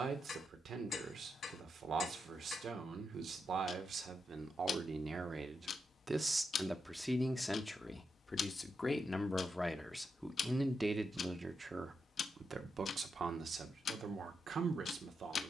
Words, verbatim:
The pretenders to the Philosopher's Stone, whose lives have been already narrated. This and the preceding century produced a great number of writers who inundated literature with their books upon the subject. Other more cumbrous mythologies